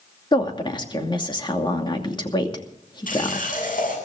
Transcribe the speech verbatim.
"Go up and ask your missus how long I be to wait," he growled.